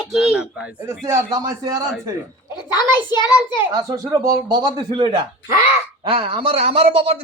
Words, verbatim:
না না প্রাইস এটা চেয়ার জামাই চেয়ার আছে এটা জামাই চেয়ার আছে আর শ্বশুরে বাবা দিছিল এটা হ্যাঁ হ্যাঁ আমার আমার বাবা